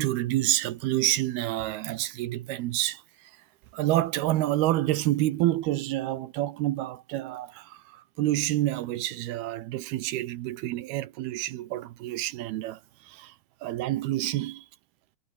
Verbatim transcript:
to reduce uh, pollution uh, actually depends a lot on a lot of different people because uh, we're talking about uh, pollution, uh, which is uh, differentiated between air pollution, water pollution, and uh, uh, land pollution.